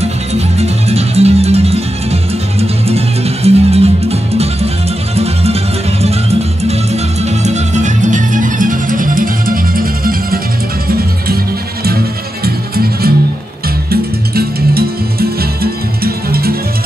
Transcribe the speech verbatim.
(no speech)